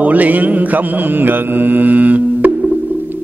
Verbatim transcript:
liên không ngừng.